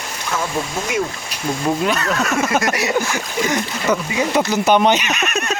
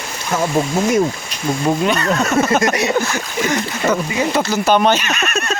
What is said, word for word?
Kakabugbog yun. Bugbog na. Tatlong tama yan.